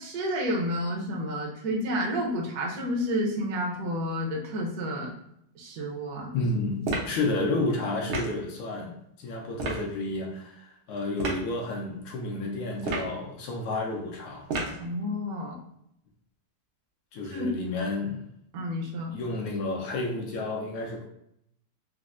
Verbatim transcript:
吃的有没有什么推荐啊？肉骨茶是不是新加坡的特色食物啊？嗯，是的，肉骨茶是算新加坡特色之一啊。呃，有一个很出名的店叫松发肉骨茶，哦，就是里面嗯，你说，用那个黑胡椒，应该是